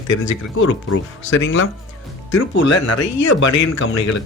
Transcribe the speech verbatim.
தெரிஞ்சுக்கிறதுக்கு ஒரு ப்ரூஃப். சரிங்களா? திருப்பூரில் நிறைய பனியன் கம்பெனிகளுக்கு